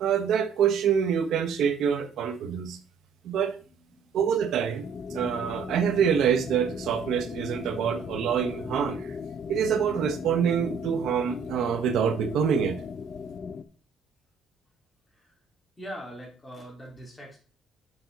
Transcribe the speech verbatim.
Uh, that question you can shake your confidence. But over the time, uh, I have realized that softness isn't about allowing harm. It is about responding to harm uh, without becoming it. Yeah, like uh, that distracts